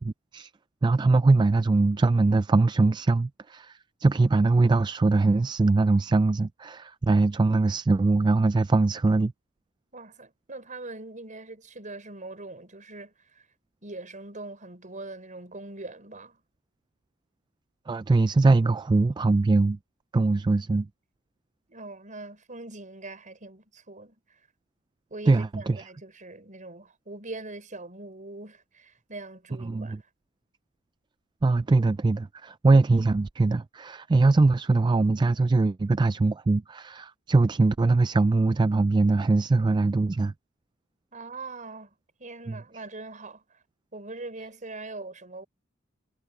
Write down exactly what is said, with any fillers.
然后他们会买那种专门的防熊箱，就可以把那个味道锁得很死的那种箱子，来装那个食物，然后呢再放车里。哇塞，那他们应该是去的是某种就是野生动物很多的那种公园吧？呃，对，是在一个湖旁边，跟我说是。哦，那风景应该还挺不错的。我一直对啊，对啊，想在就是那种湖边的小木屋那样住一晚。嗯，啊，对的对的，我也挺想去的。哎，要这么说的话，我们加州就有一个大熊湖，就挺多那个小木屋在旁边的，很适合来度假。啊，天嗯呐，那真好。我们这边虽然有什么